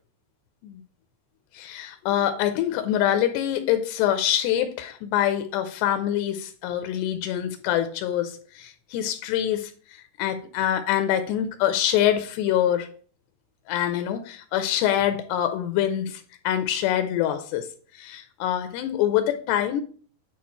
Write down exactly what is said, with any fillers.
Uh, I think morality it's uh, shaped by uh, families, uh, religions, cultures, histories, and uh, and I think a shared fear and you know a shared uh, wins and shared losses. Uh, I think over the time